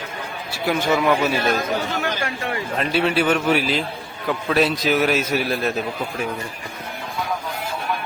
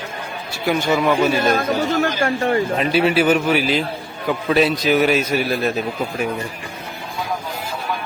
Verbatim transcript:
chicken shawarma पण इले भांडी बिंडी भरपूर इली कपड्यांची वगैरे इसर इलेले होते कपडे वगैरे